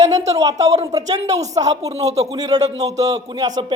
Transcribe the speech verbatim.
त्यानंतर वातावरण प्रचंड उत्साहपूर्ण होतं. कुणी रडत नव्हतं, कुणी असं